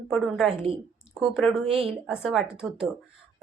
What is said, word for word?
पडून राहिली. खूप रडू येईल असं वाटत होतं.